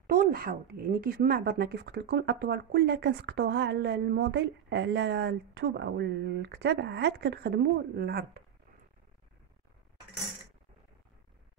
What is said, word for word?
طول الحوض. يعني كيف ما عبرنا كيف قلت لكم الاطوال كلها كنسقطوها على الموديل على التوب او الكتاب، عاد كنخدموا العرض.